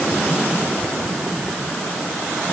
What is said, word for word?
(no speech)